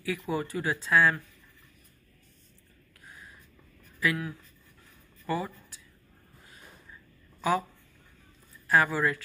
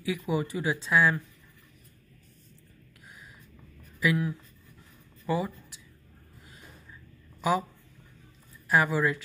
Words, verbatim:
equal to the time input of average